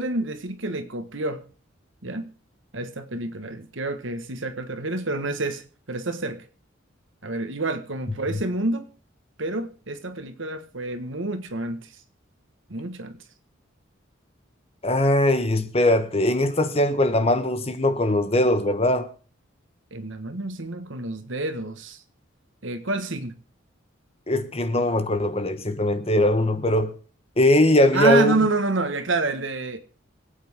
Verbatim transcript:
Pueden decir que le copió, ¿ya? A esta película. Creo que sí sé a cuál te refieres, pero no es ese. Pero está cerca. A ver, igual, como por ese mundo, pero esta película fue mucho antes. Mucho antes. Ay, espérate. En esta hacían con la mano un signo con los dedos, ¿verdad? En la mano un signo con los dedos. Eh, ¿cuál signo? Es que no me acuerdo cuál exactamente era uno, pero... ¡Ey! Había Ah, no, no, un... no, no, no. Ya, claro, el de.